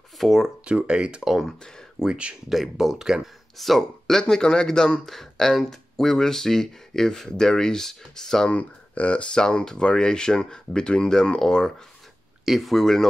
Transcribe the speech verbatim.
four to eight ohm, which they both can. So let me connect them and we will see if there is some uh, sound variation between them, or if we will